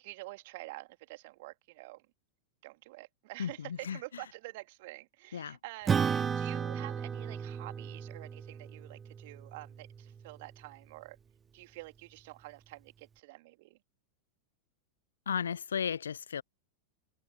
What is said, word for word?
you can always try it out. And if it doesn't work, you know, don't do it. Move on to the next thing. Yeah. Um, do you have any like hobbies or anything that you would like to do um, that to fill that time, or do you feel like you just don't have enough time to get to them? Maybe. Honestly, it just feels